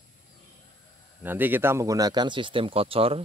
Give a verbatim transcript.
Nanti kita menggunakan sistem kocor